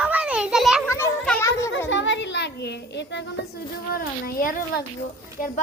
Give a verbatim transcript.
আমারে তাহলে এখন সবারই লাগে এটা কোনো সুযোগ না ইয়ারও লাগবে।